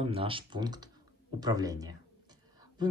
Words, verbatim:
наш пункт управления.